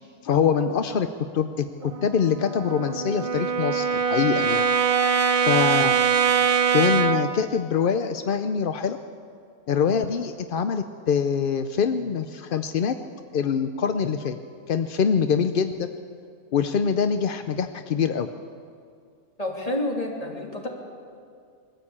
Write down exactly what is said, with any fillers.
فهو من اشهر الكتب الكتاب اللي كتبوا رومانسيه في تاريخ مصر حقيقه يعني. فكان كاتب روايه اسمها اني راحله. الروايه دي اتعملت فيلم في خمسينات القرن اللي فات، كان فيلم جميل جدا، والفيلم ده نجح نجاح كبير قوي. طب حلو جدا. انت